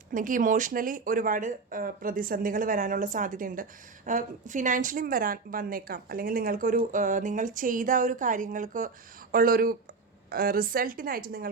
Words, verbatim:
നിങ്ങൾക്ക് ഇമോഷണലി ഒരുപാട് പ്രതിസന്ധികൾ വരാനുള്ള സാധ്യതയുണ്ട്. ഫിനാൻഷ്യലിയും വരാൻ വന്നേക്കാം. അല്ലെങ്കിൽ നിങ്ങൾക്കൊരു നിങ്ങൾ ചെയ്ത ഒരു കാര്യങ്ങൾക്ക് ഉള്ളൊരു റിസൾട്ടിനായിട്ട് നിങ്ങൾ